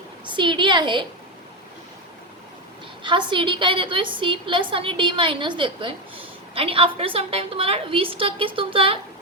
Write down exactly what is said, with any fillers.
CD आहे, हा CD काय देतोय सी प्लस आणि डी मायनस देतोय आणि आफ्टर सम टाइम तुम्हाला वीस टक्केच तुमचा